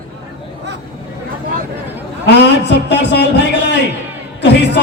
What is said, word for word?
आज सत्तर साल भई गए कहीं